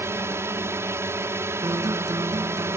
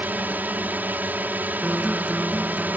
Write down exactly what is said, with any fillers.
(no speech)